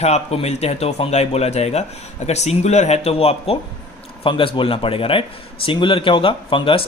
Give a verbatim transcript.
आपको मिलते हैं तो फंगाई बोला जाएगा, अगर सिंगुलर है तो वो आपको फंगस बोलना पड़ेगा, राइट। सिंगुलर क्या होगा? फंगस।